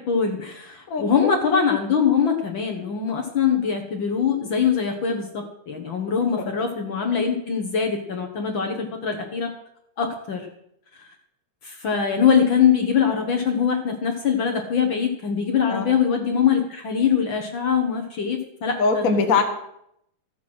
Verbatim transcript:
تليفون. وهُم أوكي. طبعًا عندهم هُم كمان، هُم أصلًا بيعتبروه زيه زي أخويا بالضبط، يعني عمرهم ما فرّقوا في المعاملة يمكن زادت، كانوا اعتمدوا عليه في الفترة الأخيرة أكتر. فيعني هو اللي كان بيجيب العربية عشان هو إحنا في نفس البلد، أخويا بعيد، كان بيجيب العربية آه. ويودّي ماما للتحاليل والأشعة وما أعرفش إيه، فلأ هو كان بيتع